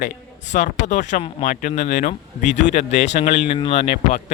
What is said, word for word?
സർപ്പദോഷം മാറ്റുന്നതിനും വിദൂര ദേശങ്ങളിൽ നിന്ന് തന്നെ ഭക്ത